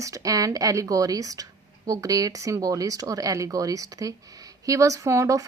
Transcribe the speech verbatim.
And एलिगोरिस्ट, वो great symbolist और एलिगोरिस्ट थे। He was fond of